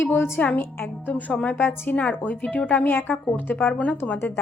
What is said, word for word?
বলছে আমি একদম সময় পাচ্ছি না, আর ওই ভিডিওটা আমি একা করতে পারবো না, তোমাদের